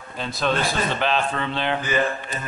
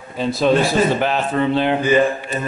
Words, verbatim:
And so this is the bathroom there? Yeah. And